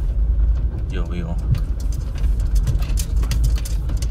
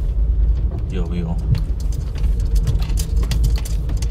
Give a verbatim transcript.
有没有？